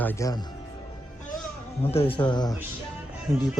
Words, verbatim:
Ayan. Naman tayo sa hindi pa